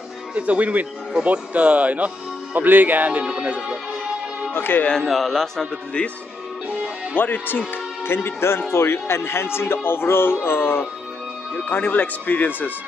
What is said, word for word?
it's a win-win for both uh, you know, public and entrepreneurs as well. Okay, and uh, last but not least, what do you think can be done for you enhancing the overall uh, your carnival experiences?